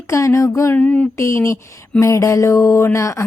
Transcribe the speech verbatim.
కనుగొంటిని మెడలోన